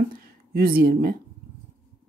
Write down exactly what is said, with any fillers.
yüz yirmi.